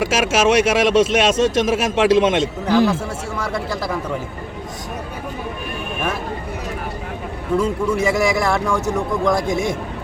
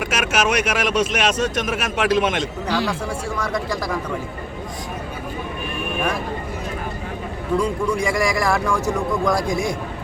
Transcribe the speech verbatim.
सरकार कारवाई करायला बसले असं चंद्रकांत पाटील म्हणाले. हल्ला समस्येच्या मार्गाने केलता कांतरवाली. कुडून कुडून वेगळ्या वेगळ्या आडनावाचे लोक गोळा केले.